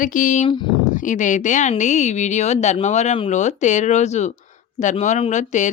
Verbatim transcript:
అందరికీ ఇదైతే అండి ఈ వీడియో ధర్మవరంలో తేరు రోజు ధర్మవరంలో తేరు